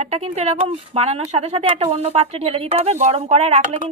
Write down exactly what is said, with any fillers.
একটা কিন্তু এরকম বানানোর সাথে সাথে একটা অন্য পাত্রে ঢেলে দিতে হবে, গরম কড়ায় রাখলে কিন্তু